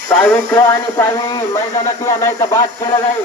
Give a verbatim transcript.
साविक आणि सावी मैदानात या नाही तर बाद केला जाईल.